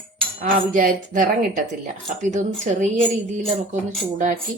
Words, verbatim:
ആ വിചാരിച്ച് നിറം കിട്ടത്തില്ല. അപ്പം ഇതൊന്ന് ചെറിയ രീതിയിൽ നമുക്കൊന്ന് ചൂടാക്കി